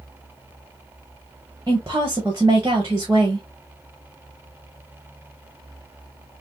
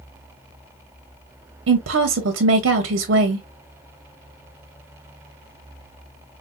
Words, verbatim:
Impossible to make out his way.